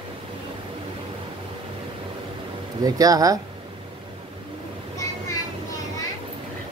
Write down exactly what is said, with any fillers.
ये क्या है?